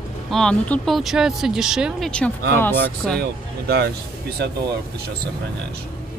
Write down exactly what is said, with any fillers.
А, ну тут получается дешевле, чем в Каско. А, Black Sale, да, пятьдесят долларов ты сейчас сохраняешь.